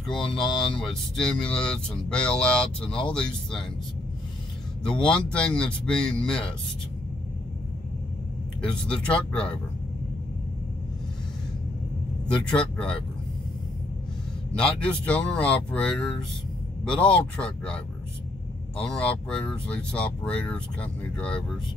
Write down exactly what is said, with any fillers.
going on with stimulus and bailouts and all these things. The one thing that's being missed is the truck driver. The truck driver. Not just owner-operators, but all truck drivers. Owner-operators, lease operators, company drivers.